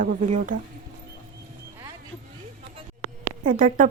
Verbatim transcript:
ভিডিওটা। এটা একটা